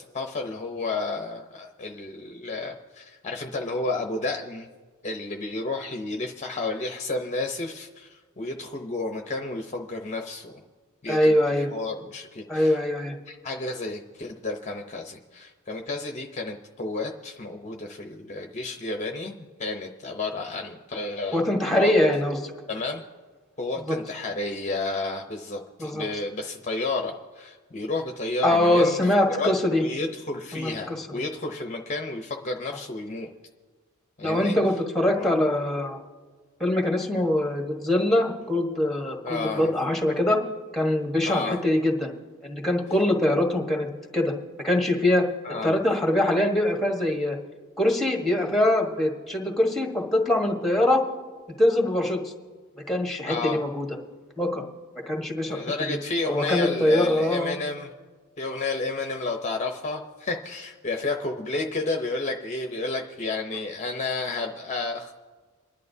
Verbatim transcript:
الثقافة اللي هو ال- عارف انت اللي هو ابو دقن اللي بيروح يلف حواليه حسام ناسف ويدخل جوه مكان ويفجر نفسه، يقتل ايوه ايوه كفار ومشركين. ايوه ايوه ايوه. حاجة زي كده الكاميكازي. الكاميكازي دي كانت قوات موجودة في الجيش الياباني، كانت عبارة عن قوات انتحاريه طيارات. يعني قصدك؟ تمام. قوات بالظبط. انتحارية بالظبط، بالظبط. ب- بس طيارة، بيروح بطيارة اه مليانة سمعت القصه مخدرات دي. ويدخل سمعت فيها القصه دي. ويدخل في المكان ويفجر آه. نفسه ويموت. لو انت فاهمني؟ كنت اتفرجت على فيلم كان اسمه جودزيلا كولد كولد بلاد اه او حاجه شبه كده، كان بيشرح الحته اه دي جدا. ان كانت كل طياراتهم كانت كده، ما كانش فيها اه الطيارات الحربيه حاليا بيبقى فيها زي كرسي، بيبقى فيها بتشد الكرسي فبتطلع من الطياره بتنزل بباراشوت. ما كانش الحته دي اه موجوده اطلاقا. ما كانش بيشرح الحته لدرجة دي. في هو كان أغنية الطيار اه. لإمينيم، في أغنية لإمينيم لو تعرفها بيبقى فيها كوبليه كده بيقول لك إيه، بيقول لك يعني أنا هبقى